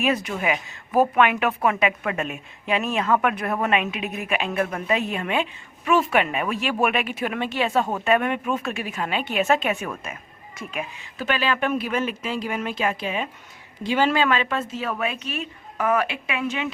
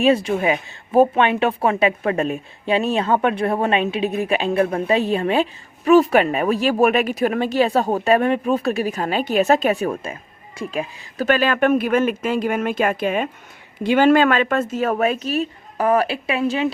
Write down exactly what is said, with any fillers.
जो है वो पॉइंट ऑफ कांटेक्ट पर डले, यानी यहाँ पर जो है वो नाइन्टी डिग्री का एंगल बनता है, ये हमें प्रूफ करना है। वो ये बोल रहा है कि थ्योरम में कि ऐसा होता है, अब हमें प्रूफ करके दिखाना है कि ऐसा कैसे होता है। ठीक है, तो पहले यहाँ पे हम गिवन लिखते हैं। गिवन में क्या क्या है, गिवन में हमारे पास दिया हुआ है कि एक टेंजेंट